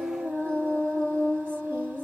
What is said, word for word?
(no speech)